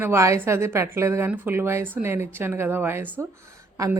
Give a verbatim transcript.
voice అది పెట్టలేదు కానీ ఫుల్ వాయిస్ నేను ఇచ్చాను కదా వాయిస్ అందుకు